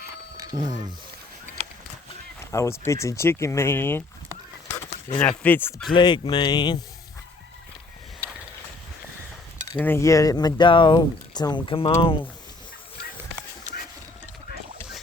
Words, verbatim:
Mm. I was fixing chicken, man. Then I fixed the plug, man. Then I yelled at my dog, told him, come on.